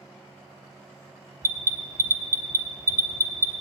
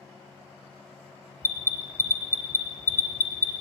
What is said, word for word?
(no speech)